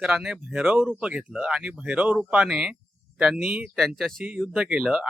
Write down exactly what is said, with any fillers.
शेतकऱ्याने भैरव रूप घेतलं आणि भैरव रूपाने त्यांनी त्यांच्याशी युद्ध केलं